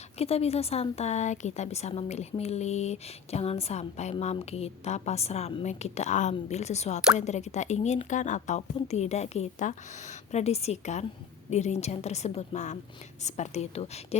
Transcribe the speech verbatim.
Kita bisa santai, kita bisa memilih-milih. Jangan sampai mam kita pas rame kita ambil sesuatu yang tidak kita inginkan ataupun tidak kita prediksikan di rincian tersebut mam, seperti itu. Jadi